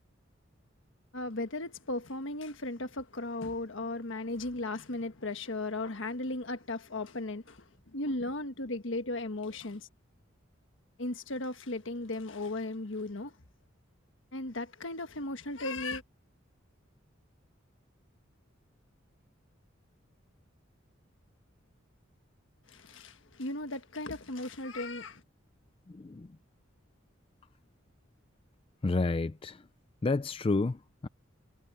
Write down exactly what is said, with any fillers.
Uh, whether it's performing in front of a crowd or managing last minute pressure or handling a tough opponent, you learn to regulate your emotions instead of letting them overwhelm you, you know. And that kind of emotional training, you know, that kind of emotional training. Right. That's true.